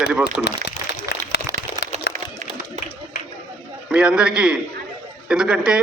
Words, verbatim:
తెలియపరుస్తున్నా. మీ అందరికీ ఎందుకంటే